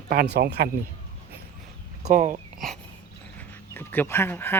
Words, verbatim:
ตาลสองคันนี่ก็เกือบเกือบห้าห้า